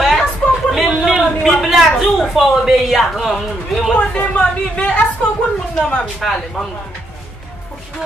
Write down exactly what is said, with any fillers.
Bibla dou faut obéir à grand. Mon mami, mais est-ce qu'on connaît mon mami? Allez, maman.